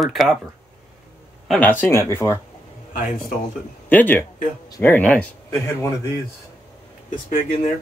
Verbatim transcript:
Copper. I've not seen that before. I installed it. Did you? Yeah. It's very nice. They had one of these. This big in there.